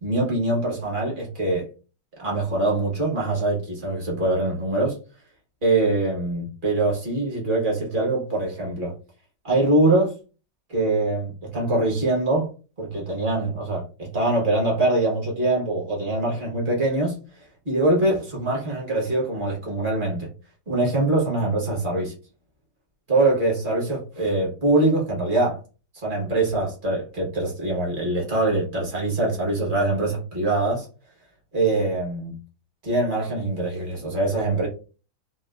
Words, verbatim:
Mi opinión personal es que ha mejorado mucho, más allá de quizás lo que se puede ver en los números. Eh, pero sí, si tuviera que decirte algo, por ejemplo, hay rubros que están corrigiendo porque tenían, o sea, estaban operando a pérdida mucho tiempo o tenían márgenes muy pequeños y de golpe sus márgenes han crecido como descomunalmente. Un ejemplo son las empresas de servicios. Todo lo que es servicios eh, públicos, que en realidad son empresas ter- que ter- digamos, el, el Estado le terceriza el servicio a través de empresas privadas, eh, tienen márgenes increíbles. O sea, esas empresas